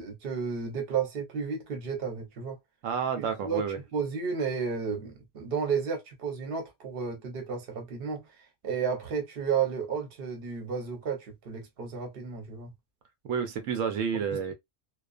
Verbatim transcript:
te déplacer plus vite que de jet avec, tu vois. Ah, Une d'accord, oui, flotte, oui. tu poses une et euh, dans les airs, tu poses une autre pour euh, te déplacer rapidement. Et après, tu as le hold du bazooka, tu peux l'exploser rapidement, tu vois. Oui, oui, c'est plus agile. En plus, euh,